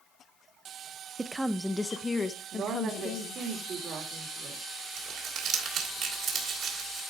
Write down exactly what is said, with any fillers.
It comes and disappears and Nor comes let again. Things be brought into it.